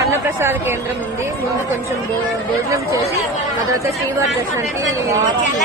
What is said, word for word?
అన్నప్రసాద కేంద్రం ఉంది. ముందు కొంచెం భోజనం చేసి ఆ తర్వాత శ్రీవారి దర్శనానికి